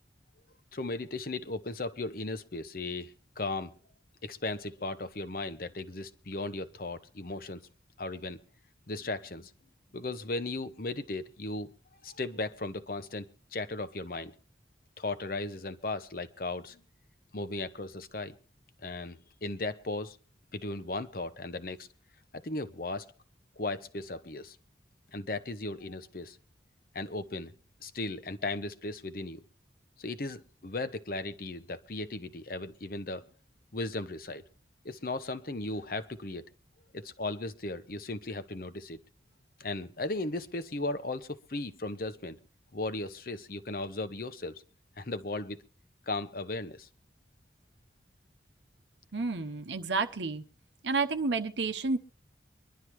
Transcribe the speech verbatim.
Through meditation, it opens up your inner space, a calm, expansive part of your mind that exists beyond your thoughts, emotions, or even distractions. Because when you meditate, you step back from the constant chatter of your mind. Thought arises and passes like clouds moving across the sky. And in that pause between one thought and the next, I think a vast, quiet space appears. And that is your inner space, an open, still, and timeless place within you. So it is where the clarity, the creativity, even, even the wisdom reside. It's not something you have to create. It's always there. You simply have to notice it. And I think in this space you are also free from judgment, worry or stress. You can observe yourselves and the world with calm awareness. Hmm, exactly. And I think meditation